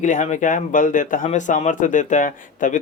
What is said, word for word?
के लिए हमें क्या है, बल देता है, हमें सामर्थ्य देता है, तभी